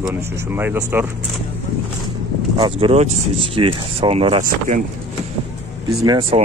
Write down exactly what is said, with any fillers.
Görünüşü şunday dostlar. Az görüyoruz, içki salonları açıkken biz mi salon